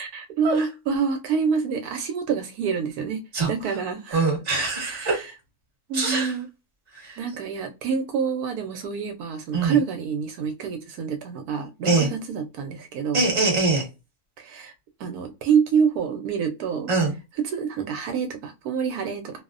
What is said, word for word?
うわ、わ、分かりますね。足元が冷えるんですよね。そう。だからうん。うーん。なんか、いや、天候はでもそういえば、そのカルうん。ガリーにそのいっかげつ住んでたのがろくがええ。つだったんですけど、ええええええ。あの、天気予報を見ると、うん。普通なんか晴れとか、曇り晴れとか